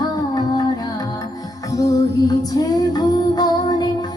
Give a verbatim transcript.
বহিছে ভুবনে